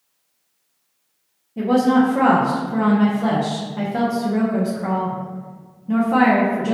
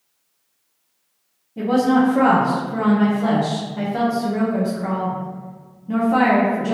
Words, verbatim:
It was not frost, for on my flesh I felt siroco's crawl, nor fire, for